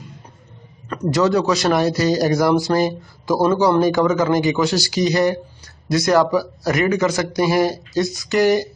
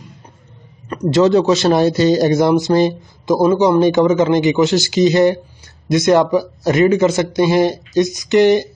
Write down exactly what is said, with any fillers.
जो जो क्वेश्चन आए थे एग्ज़ाम्स में तो उनको हमने कवर करने की कोशिश की है, जिसे आप रीड कर सकते हैं। इसके